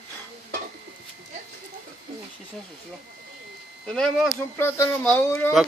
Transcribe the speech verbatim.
Tenemos un plátano maduro.